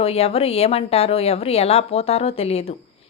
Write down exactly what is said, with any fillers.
ఎవరు ఏమంటారో ఎవరు ఎలా పోతారో తెలియదు.